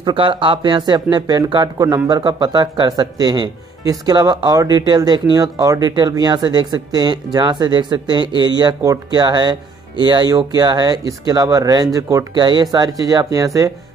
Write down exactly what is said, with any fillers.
इस प्रकार आप यहां से अपने पैन कार्ड को नंबर का पता कर सकते हैं। इसके अलावा और डिटेल देखनी हो तो और डिटेल भी यहां से देख सकते हैं, जहां से देख सकते हैं एरिया कोड क्या है, ए आई ओ क्या है, इसके अलावा रेंज कोड क्या है, ये सारी चीज़ें आप यहां से